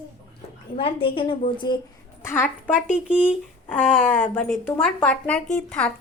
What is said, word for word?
এবার দেখে নেবো যে থার্ড পার্টি কি মানে তোমার পার্টনার কি থার্ড